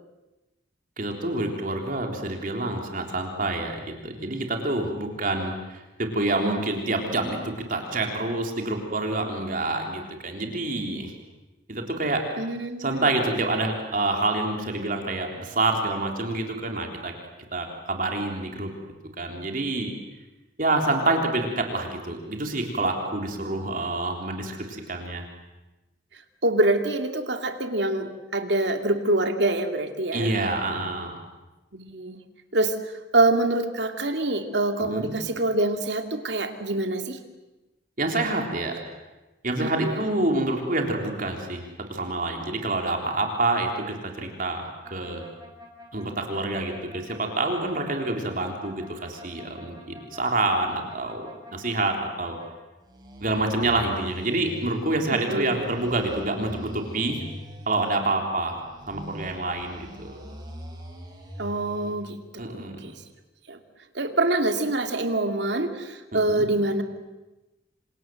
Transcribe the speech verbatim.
Kita tuh berkeluarga bisa dibilang sangat santai ya gitu. Jadi kita tuh bukan tipe yang mungkin tiap jam itu kita chat terus di grup keluarga, enggak gitu kan. Jadi kita tuh kayak santai gitu tiap ada, eee, hal yang bisa dibilang kayak besar segala macem gitu kan, nah kita kita kabarin di grup gitu kan. Jadi ya santai tapi dekat lah gitu. Itu sih kalau aku disuruh, eee, mendeskripsikannya. Oh berarti ini tuh Kakak tim yang ada grup keluarga ya berarti ya? Iya, heeh. Nih, terus, eee, menurut Kakak nih, eee, Mhm. komunikasi keluarga yang sehat tuh kayak gimana sih? Yang sehat ya? Yang sehat itu Mhm. menurutku yang terbuka sih satu sama lain. Jadi kalau ada apa-apa itu kita cerita ke anggota keluarga gitu kan, siapa tahu kan mereka juga bisa bantu gitu kasih, eee, mungkin saran atau nasihat atau segala macemnya lah intinya. Jadi menurutku yang sehat itu yang Mhm. terbuka gitu, nggak menutup-nutupi kalau ada apa-apa sama keluarga yang lain gitu. Oh gitu, oke Mhm. siap siap. Tapi pernah nggak sih ngerasain momen, eee, di Mhm. mana